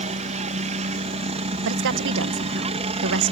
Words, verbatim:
But it's got to be done somehow. The rest